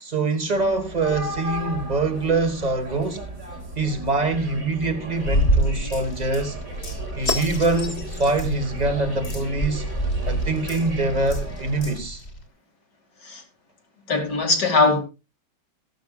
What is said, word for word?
So instead of uh, seeing burglars or ghosts, his mind immediately went to soldiers. He even fired his gun at the police, uh, thinking they were enemies. That must have